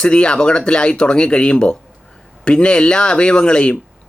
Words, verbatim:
സ്ഥിതി അപകടത്തിലായി തുടങ്ങിക്കഴിയുമ്പോൾ പിന്നെ എല്ലാ അവയവങ്ങളെയും